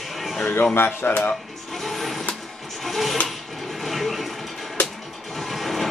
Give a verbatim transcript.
There we go, mash that out.